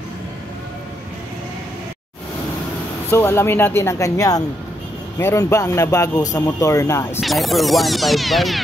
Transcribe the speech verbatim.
So alamin natin ang kanyang meron ba ang nabago sa motor na Sniper one fifty-five